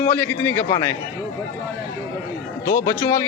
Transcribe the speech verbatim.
वाली कितनी का पाना है? दो बच्चों वाली